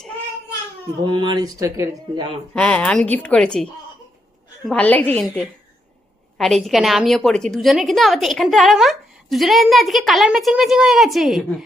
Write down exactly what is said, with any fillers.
বৌমার স্টকের জামা। হ্যাঁ আমি গিফট করেছি, ভাল লাগছে কিনতে। আর এইখানে আমিও পড়েছি, দুজনের কিন্তু আমাদের এখানটা আর মা দুজনের আজকে কালার ম্যাচিং ম্যাচিং হয়ে গেছে।